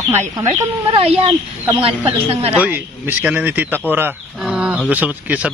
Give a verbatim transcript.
Mayo ka, may kamong marayan. Kamong nga palos ng marayan. Uy, miss ka na ni Tita Cora. Uh, ang gusto mo